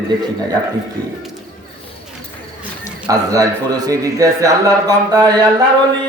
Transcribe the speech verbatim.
দেখি নাই আপনি কি? আজরাইল ফেরেশতা জিজ্ঞাসা আল্লাহর বান্দা, হে আল্লাহর ওলি,